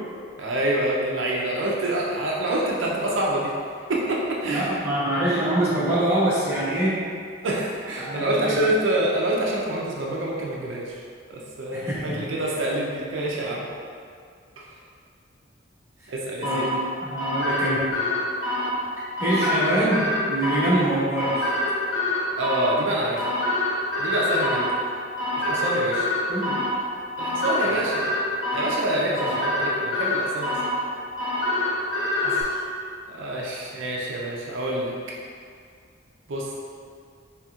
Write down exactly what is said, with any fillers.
ايوه اللعيبه، انا قلت انا قلت انت هتبقى صعبه دي. لا ما- معلش انا مهندس برمجه اه، بس يعني ايه، انا قلت عشان انت انا قلت عشان انت مهندس برمجه ممكن ما تجيبهاش، بس شكلي كده استقلت بيك. ماشي يا عم. اسال يا سيدي. طيب هقول لك انا بقى، ايه الحيوان اللي بينام وهو واقف؟ اه دي بقى انا عارفها، دي بقى سهله جدا. الحصان يا باشا. قول. الحصان يا باشا. يا باشا ليه اخش عيب عليك، انا بحب الحصان اصلا. حصل. ماشي ماشي يا باشا، هقول لك. بص،